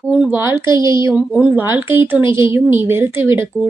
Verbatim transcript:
உன் வாழ்க்கையையும் உன் வாழ்க்கை துணையையும் நீ வெறுத்து விடக்கூடாது.